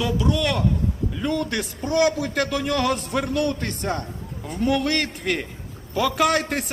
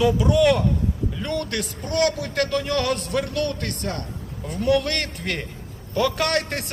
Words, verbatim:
добро. Люди, спробуйте до нього звернутися в молитві, покайтеся.